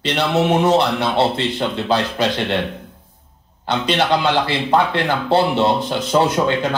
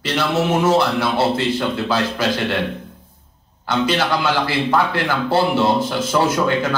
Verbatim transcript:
pinamumunuan ng Office of the Vice President. Ang pinakamalaking parte ng pondo sa socio-economic